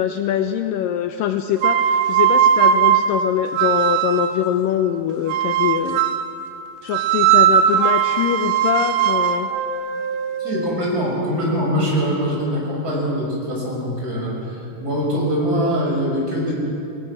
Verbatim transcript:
J'imagine, euh, enfin je sais pas, je sais pas si t'as grandi dans un, dans un environnement où euh, t'avais, euh, genre t'avais un peu de nature ou pas, enfin... Si, complètement, complètement. Moi je suis originaire de la campagne de toute façon, donc euh, moi autour de moi, il y avait que des